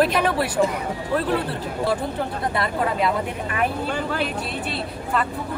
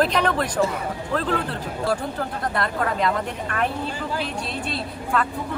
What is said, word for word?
ওইখানেও বৈষম্য, ওইগুলো দূর করবো। গঠনতন্ত্রটা দাঁড় করাবে, আমাদের আইনি প্রক্রিয়ায় যেই যেই ফাঁক